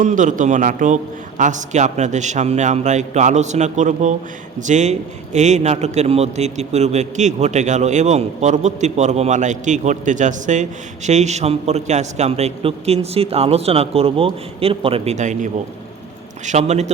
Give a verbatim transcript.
সুন্দরতম নাটক আজকে আপনাদের সামনে আমরা একটু আলোচনা করব যে এই নাটকের মধ্যে ইতিপূর্বে কি ঘটে গেল এবং পরবর্তী পর্বমালায় কি ঘটতে যাচ্ছে সেই সম্পর্কে আজকে আমরা একটু কিঞ্চিত আলোচনা করব, এরপরে বিদায় নিব। সম্মানিত